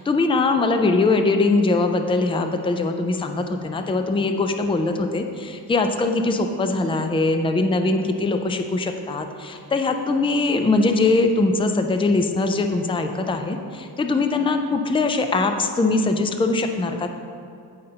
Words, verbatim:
तुम्ही ना मला व्हिडिओ एडिटिंग जेव्हाबद्दल ह्याबद्दल जेव्हा तुम्ही सांगत होते ना, तेव्हा तुम्ही एक गोष्ट बोलत होते, की आजकाल किती सोपं झालं आहे. नवीन-नवीन किती लोकं शिकू शकतात. तर ह्यात तुम्ही म्हणजे जे तुमचं सध्या जे लिस्नर्स जे तुमचं ऐकत आहेत, ते तुम्ही त्यांना कुठले असे ॲप्स तुम्ही सजेस्ट करू शकणार का?